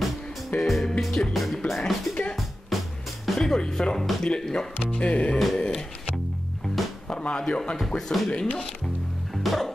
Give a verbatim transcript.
eh, bicchierino di plastica, frigorifero di legno, eh, armadio anche questo di legno.